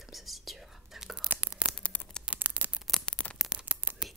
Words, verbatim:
comme ceci, tu vois, d'accord. Mais